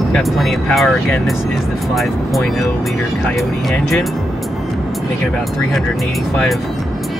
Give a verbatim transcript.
Got plenty of power. Again, this is the five point oh liter Coyote engine, making about three hundred eighty-five